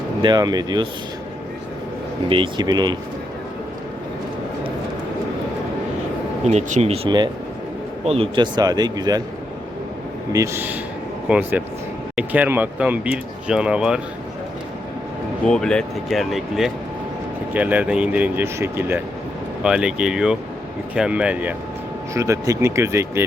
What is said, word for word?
Devam ediyoruz. B iki bin on. Yine çim biçme. Oldukça sade, güzel bir konsept. Ekermak'tan bir canavar goble tekerlekli. Tekerlerden indirince şu şekilde hale geliyor. Mükemmel ya. Şurada teknik özellikleri